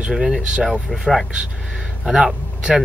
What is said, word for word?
within itself refracts, and that tends